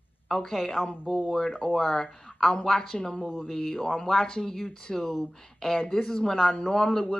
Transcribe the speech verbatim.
okay, I'm bored, or I'm watching a movie, or I'm watching YouTube, and this is when I normally would